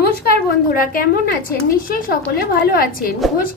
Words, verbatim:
নমস্কার বন্ধুরা, কেমন আছেন? নিশ্চয়ই সকলে ভালো আছেন। ঘোষ